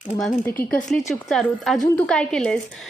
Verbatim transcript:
उमा म्हणते की कसली चूक चारू, अजून तू काय केलंयस?